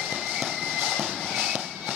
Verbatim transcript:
(no speech)